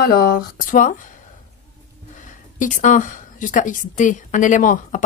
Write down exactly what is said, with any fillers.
Alors, soit x un jusqu'à xd, un élément à